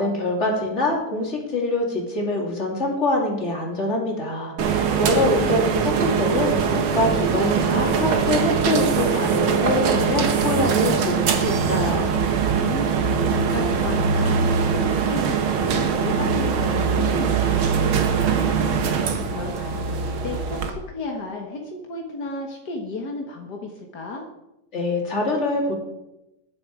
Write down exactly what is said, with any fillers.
결과지나 공식 진료 지침을 우선 참고하는 게 안전합니다. 여러 의견이 섞일 때는 국가 기관이나 학교 헬스케어를 참고하는 좋을 수 있어요. 꼭 체크해야 할 핵심 포인트나 쉽게 이해하는 방법이 있을까? 네, 자료를 보